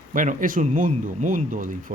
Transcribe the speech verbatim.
Bueno, es un mundo, mundo de información.